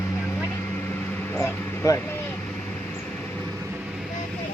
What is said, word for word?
Bye.